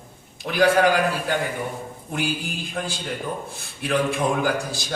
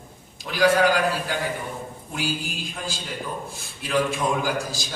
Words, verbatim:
우리가 살아가는 이 땅에도, 우리 이 현실에도 이런 겨울 같은 시간